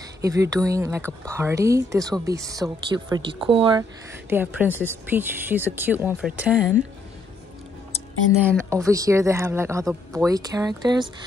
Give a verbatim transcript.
If you're doing like a party, this will be so cute for decor. They have Princess Peach. She's a cute one for ten. And then over here they have like all the boy characters.